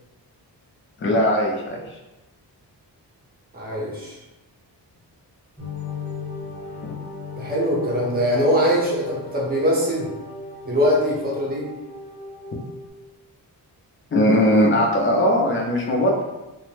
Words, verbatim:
لا عايش عايش. عايش. ده حلو الكلام ده، يعني هو عايش. طب طب بيمثل دلوقتي الفترة دي؟ أمم، أعت- اه يعني مش مبطل.